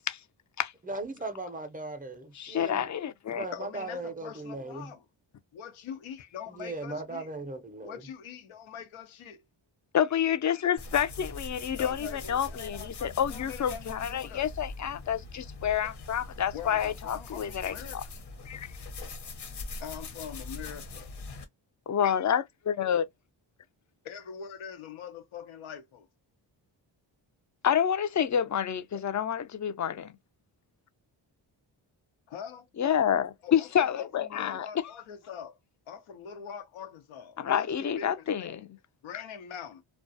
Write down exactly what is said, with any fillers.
No, he's talking about my daughter. Shit, I didn't. Right, my daughter ain't gonna do nothing. What you eat don't make yeah, us my daughter ain't gonna do nothing. What you eat don't make us shit. No, but you're disrespecting me and you don't even know me. And you said, oh, you're from Canada? Yes, I am. That's just where I'm from. And that's why I talk the way that I talk. I'm from America. Well, that's rude. Everywhere there's a motherfucking light post. I don't want to say good morning because I don't want it to be morning. Huh? Yeah. Oh, you sound like my aunt. I'm from Little Rock, Arkansas. I'm not eating nothing. Granite Mountain.